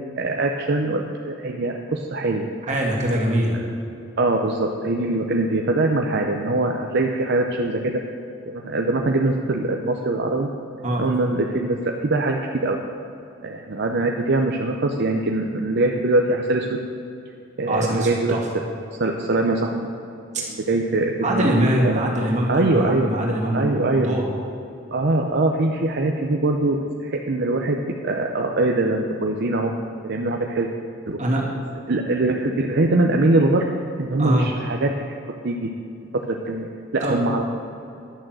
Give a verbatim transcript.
اكشن قلت هي بص حلو. حالة كده جميلة. اه بالظبط، هي دي اللي بتكلم فيها. فدايما حاجه ان هو هتلاقي في حاجات شاذه كده، زي ما احنا جبنا الصوت المصري والعربي قلنا اه الاتنين، بس لا، في بقى حاجات كتير قوي. احنا قعدنا نعد فيها مش هنخلص. يعني يمكن اللي جاي في دلوقتي عسل اسود، آه، عسل اللي جاي اسود دلوقتي تحفة. س- سل- سلام يا صاحبي، اللي جاي في في عادل ال... امام عادل امام ايوه طبع ايوه عادل امام ايوه ايوه في جبار. اه اه في في حاجات كتير برضه تستحق ان الواحد يبقى اه ايه ده، ده انتوا كويسين اهو، بتعملوا حاجات حلوه. انا بس ال- اللي اللي خلاني دايما اميل لبابار ان هم مش اه حاجات كانت بتيجي من فتره للتانيه، لا هم طب